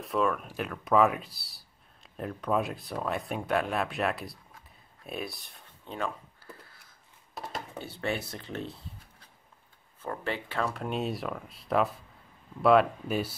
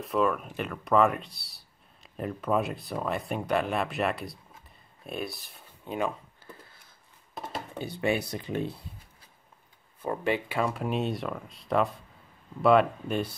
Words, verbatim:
for little projects, little projects. So I think that lap jack is, is you know, is basically for big companies or stuff. But this